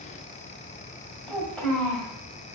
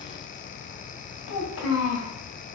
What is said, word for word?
Okay.